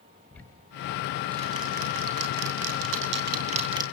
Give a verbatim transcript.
(no speech)